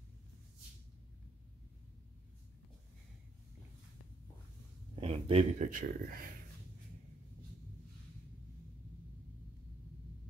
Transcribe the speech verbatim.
And a baby picture.